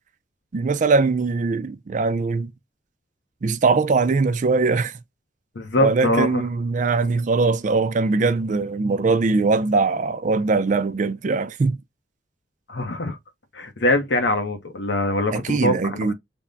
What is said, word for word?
مثلا ي- يعني يستعبطوا علينا شوية. بالظبط اه. ولكن يعني خلاص، لا هو كان بجد المرة دي ودع ودع اللعب بجد يعني. زعلت يعني على موته ولا ولا كنت أكيد متوقع كمان؟ أكيد.